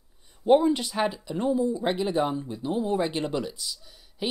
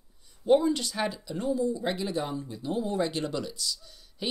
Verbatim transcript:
Warren just had a normal, regular gun with normal, regular bullets.